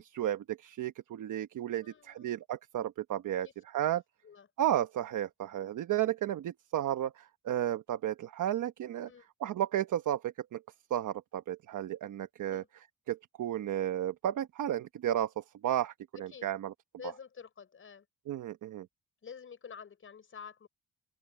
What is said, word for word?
تستوعب داك الشيء، كتولي كيولي عندي التحليل أكثر بطبيعة الحال. الله. آه صحيح، صحيح. لذلك أنا بديت السهر آآ بطبيعة الحال، لكن آه، إمم، واحد الوقيتة صافي كتنقّص السهر بطبيعة الحال، لأنك آه، إمم، كتكون آه، بطبيعة الحال عندك دراسة الصباح، كيكون عندك أكيد، عمل في الصباح. لازم ترقد آه، اهم، اهم. لازم يكون عندك يعني ساعات